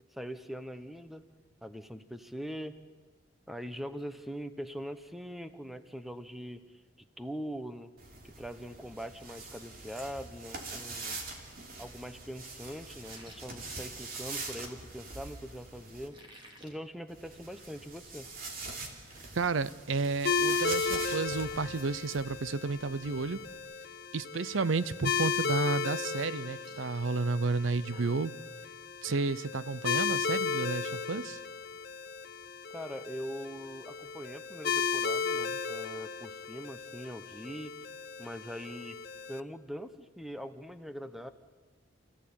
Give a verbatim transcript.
Saiu esse ano ainda, a versão de P C. Aí jogos assim, Persona cinco, né? Que são jogos de, de turno, que trazem um combate mais cadenciado, né? Um, algo mais pensante, né? Não é só você sair clicando por aí, você pensar no que você vai fazer. São jogos que me apetecem bastante. E você? Cara, é, o The Last of Us, o parte dois que saiu pra P C, eu também tava de olho. Especialmente por conta da, da série, né? Que tá rolando agora na H B O. Você tá acompanhando a série do The Last of Us? Cara, eu acompanhei a primeira temporada, né? É, por cima, assim, eu vi. Mas aí, foram mudanças que algumas me agradaram.